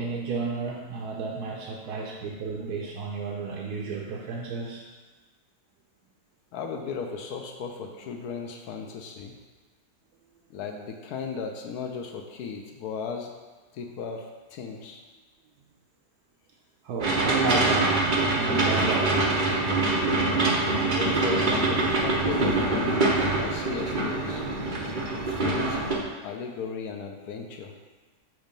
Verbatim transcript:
Any genre uh, that might surprise people based on your uh, usual preferences? I have a bit of a soft spot for children's fantasy, like the kind that's not just for kids but has deeper themes. Oh, I So, contemporary like C S. Lewis, it feels allegory and adventure.